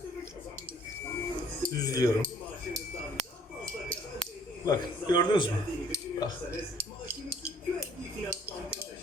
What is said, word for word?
Düzlüyorum. Bak gördünüz mü? Bak.